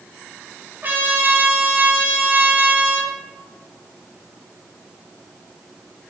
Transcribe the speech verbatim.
(no speech)